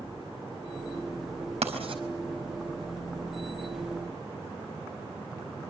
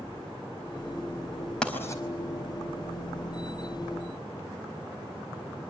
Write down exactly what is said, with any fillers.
(no speech)